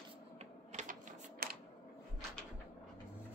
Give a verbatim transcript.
(no speech)